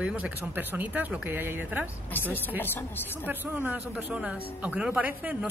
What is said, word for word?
Vimos de que son personitas lo que hay ahí detrás. Entonces, son personas. Son personas, son personas. Aunque no lo parece, no